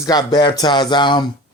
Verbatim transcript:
got baptized. Um,